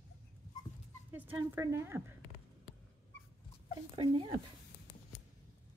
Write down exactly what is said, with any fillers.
It's time for a nap. Time for a nap.